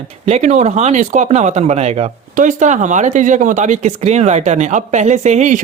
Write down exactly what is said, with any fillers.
लेकिन ओरहान इसको अपना वतन बनाएगा। तो इस तरह हमारे तजुर्बे के मुताबिक स्क्रीन राइटर ने अब पहले से ही